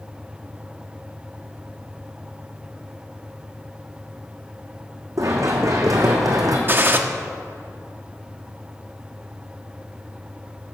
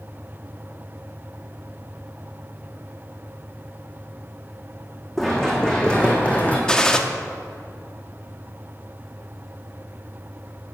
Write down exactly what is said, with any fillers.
(no speech)